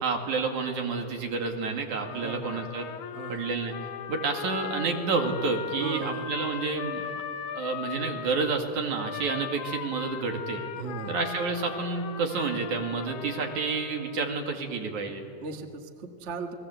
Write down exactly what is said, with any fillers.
हां, आपल्याला कोणाच्या मदतीची गरज नाही, नाही का? आपल्याला कोणाचं हो. पडलेलं नाही. बट असं अनेकदा होतं, की हं. आपल्याला म्हणजे अ, म्हणजे नाही गरज असताना अशी अनपेक्षित मदत घडते. तर हो. अशा वेळेस आपण कसं म्हणजे त्या मदतीसाठी विचारणा कशी केली पाहिजे? निश्चितच खूप छान तुम्ही